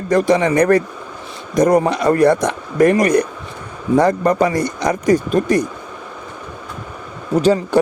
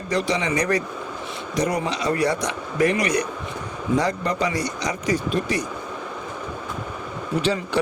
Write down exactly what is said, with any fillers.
દેવતાને નૈવેદ્ય ધરવામાં આવ્યા હતા. બહેનોએ નાગ બાપાની આરતી સ્તુતિ પૂજન